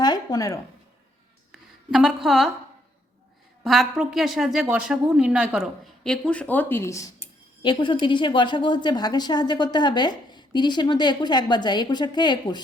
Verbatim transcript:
হয় পনেরো। নাম্বার খ, ভাগ প্রক্রিয়ার সাহায্যে গসাগু নির্ণয় করো। একুশ ও তিরিশ। একুশ ও তিরিশের গসাগু হচ্ছে ভাগের সাহায্যে করতে হবে। তিরিশের মধ্যে একুশ একবার যায়, একুশ একে একুশ।